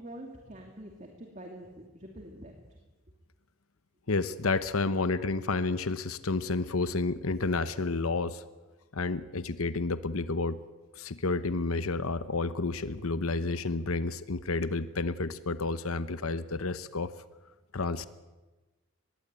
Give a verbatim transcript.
halt can be affected by the ripple effect. Yes, that's why monitoring financial systems, enforcing international laws, and educating the public about security measure are all crucial. Globalization brings incredible benefits but also amplifies the risk of trans